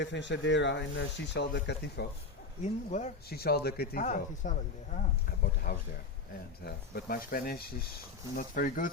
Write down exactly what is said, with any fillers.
live in Sadera in uh, Sisal de Cativo. In where? Sisal de Cativo. Ah, Sisal de, ah. I bought a house there, and uh, but my Spanish is not very good.